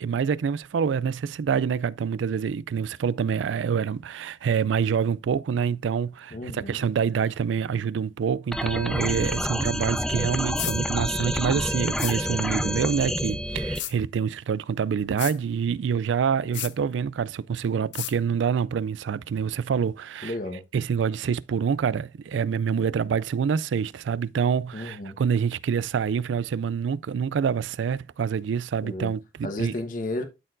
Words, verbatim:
E mais é que nem você falou, é a necessidade, né, cara? Então, muitas vezes, que nem você falou também, eh, eu era eh, mais jovem um pouco, né? Então, essa Uhum. questão da idade também ajuda um pouco. Então, eh, são trabalhos que realmente são muito maçantes. Mas, assim, eu conheço um amigo meu, né, que ele tem um escritório de contabilidade e, e eu já, eu já tô vendo, cara, se eu consigo lá, porque não dá não pra mim, sabe? Que nem você falou. Legal. Esse negócio de seis por um, cara, é, minha, minha mulher trabalha de segunda a sexta, sabe? Então, Uhum. quando a gente queria sair, um final de semana nunca, nunca dava certo por causa disso, sabe? Então, Uhum. Às vezes tem dinheiro.